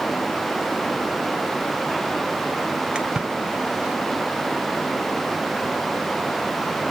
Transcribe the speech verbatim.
(no speech)